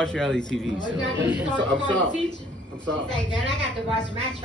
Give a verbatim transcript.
Watch reality T V, so. so I'm sorry. I'm sorry. She's like, then I got to watch Match.